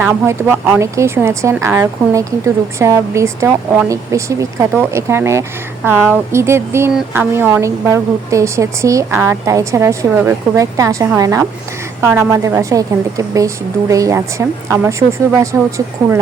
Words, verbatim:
নাম হয়তো বা অনেকেই শুনেছেন। আর খুলনায় কিন্তু রূপসা ব্রিজটাও অনেক বেশি বিখ্যাত। এখানে ঈদের দিন আমি অনেকবার ঘুরতে এসেছি, আর তাই ছাড়া সেভাবে খুব একটা আসা হয় না, কারণ আমাদের বাসা এখান থেকে বেশ দূরেই আছে। আমার শ্বশুর বাসা হচ্ছে খুলনা।